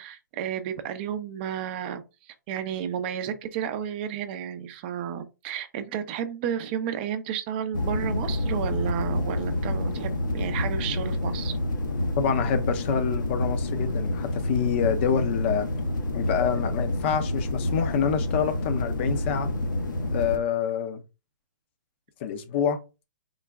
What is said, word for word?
آه، بيبقى ليهم آه، يعني مميزات كتيرة قوي غير هنا يعني. فأنت تحب في يوم من الأيام تشتغل برا مصر، ولا ولا أنت بتحب يعني حابب الشغل في مصر؟ طبعا احب اشتغل بره مصر جدا، حتى في دول آه، بيبقى ما ما ينفعش، مش مسموح ان انا اشتغل اكتر من أربعين ساعة آه، في الاسبوع.